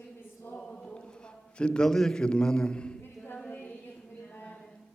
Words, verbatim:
Віддали їх від мене.